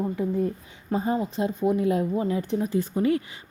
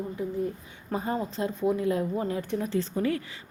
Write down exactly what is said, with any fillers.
ఉంటుంది. మహా ఒకసారి ఫోన్ ఇలా ఇవ్వు అని అర్చన తీసుకుని